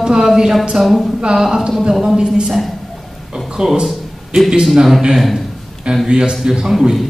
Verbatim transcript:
výrobcov v automobilovom biznise. Of course, if this is not an end and we are still hungry,